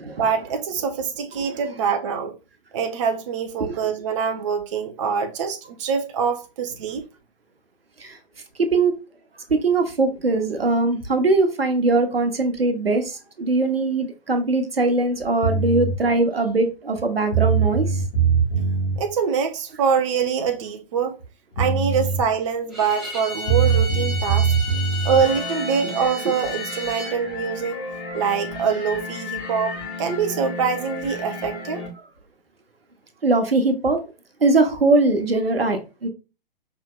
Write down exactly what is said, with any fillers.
but it's a sophisticated background. It helps me focus when I'm working or just drift off to sleep. Keeping Speaking of focus, um, how do you find your concentrate best? Do you need complete silence or do you thrive a bit of a background noise? It's a mix for really a deep work. I need a silence, but for more routine tasks, a little bit of uh, instrumental music like a lofi hip hop can be surprisingly effective. Lofi hip hop is a whole genre. I,